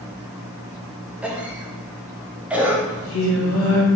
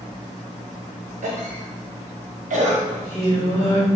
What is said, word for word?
You are